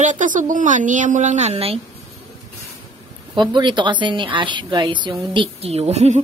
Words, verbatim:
Wala ta subong money, mo lang nanay. Paborito kasi ni Ash guys, yung D Q.